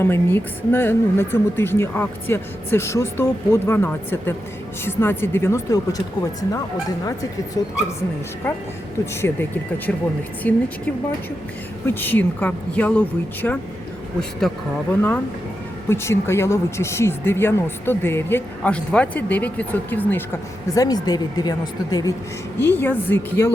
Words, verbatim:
Мікс на, ну, на цьому тижні акція, це з шостого по дванадцяте. шістнадцять дев'яносто його початкова ціна, одинадцять відсотків знижка. Тут ще декілька червоних цінничків бачу. Печінка яловича, ось така вона. Печінка яловича шість дев'яносто дев'ять, аж двадцять дев'ять відсотків знижка, замість дев'ять дев'яносто дев'ять. І язик яловича.